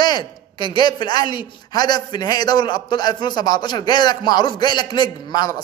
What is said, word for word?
كان جايب في الاهلي هدف في نهائي دوري الابطال ألفين وسبعتاشر، جاي لك معروف، جاي لك نجم معنى